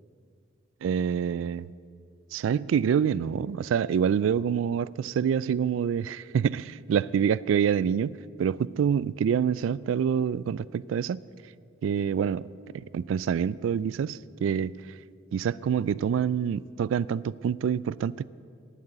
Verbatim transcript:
Eh, ¿sabes qué? Creo que no. O sea, igual veo como hartas series así como de las típicas que veía de niño, pero justo quería mencionarte algo con respecto a esa, que bueno, eh, un pensamiento quizás, que quizás como que toman, tocan tantos puntos importantes